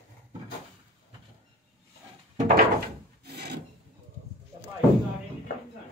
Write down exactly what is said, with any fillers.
(no speech)